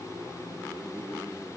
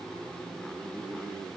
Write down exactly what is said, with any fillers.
(no speech)